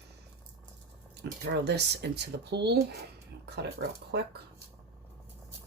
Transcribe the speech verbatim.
throw this into the pool. Cut it real quick.